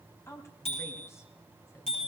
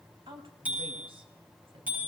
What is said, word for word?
Outrageous, said the